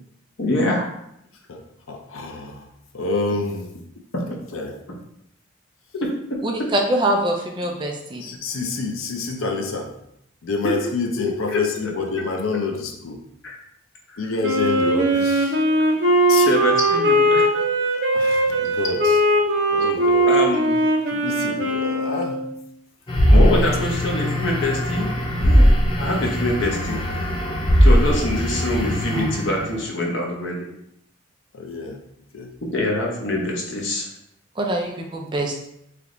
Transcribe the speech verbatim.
Yeah. Um, okay. Woody, can you have a female bestie? See, see, see, see, Talisa. They might see it in prophecy, but they might not know the school. You guys are in the rubbish. Seven. God. Oh, God. Um, uh, what that question is female bestie? I have a female bestie. She was just in this room with me, but I think she went out already. Oh, yeah. Okay. Yeah, I have female besties. What are you people best